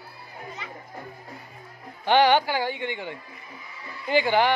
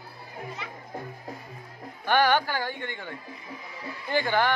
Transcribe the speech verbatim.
हाँ हाँ करेगा, इधर इधर इधर करा।